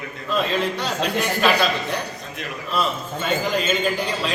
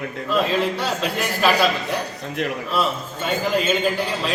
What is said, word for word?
ಏಳಿಂದ ಬೆಂಡೆ ಸ್ಟಾರ್ಟ್ ಆಗುತ್ತೆ. ಸಂಜೆ ಏಳು ಗಂಟೆ ಸಾಯಂಕಾಲ ಏಳು ಗಂಟೆಗೆ